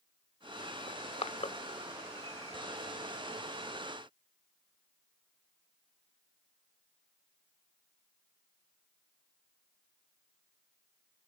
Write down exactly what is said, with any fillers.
(no speech)